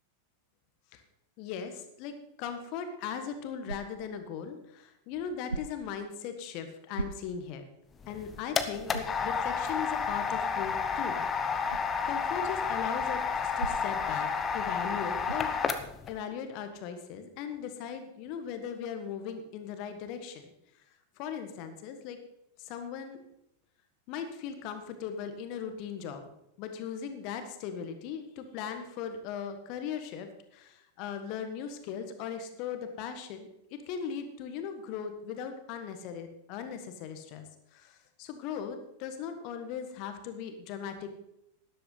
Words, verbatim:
Yes, like comfort as a tool rather than a goal, you know, that is a mindset shift I'm seeing here. And I think that reflection is a part of growth too. Comfort just allows us to step back, evaluate, or evaluate our choices and decide, you know, whether we are moving in the right direction. For instances, like someone might feel comfortable in a routine job, but using that stability to plan for a career shift, uh, learn new skills, or explore the passion, it can lead to you know growth without unnecessary unnecessary stress. So growth does not always have to be dramatic